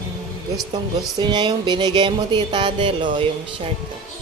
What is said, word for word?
Gustong gusto niya yung binigay mo, Tita Adele, oh, yung shirt.